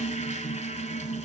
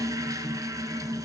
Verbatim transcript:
(no speech)